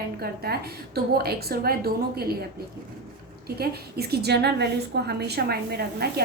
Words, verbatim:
Depend करता है, तो वो एक्स और वाई दोनों के लिए एप्लीकेबल है, ठीक है। इसकी जनरल वैल्यूज़ को हमेशा माइंड में रखना कि